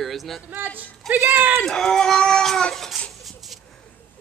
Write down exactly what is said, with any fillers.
Isn't it? The match begin!